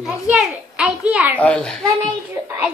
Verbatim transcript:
Idea. Idea. When I do, I